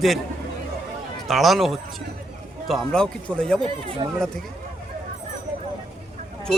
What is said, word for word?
দের তাড়ানো হচ্ছে, তো আমরাও কি চলে যাব পশ্চিমবাংলা থেকে?